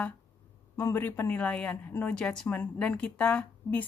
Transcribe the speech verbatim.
memberi penilaian, no judgment, dan kita bisa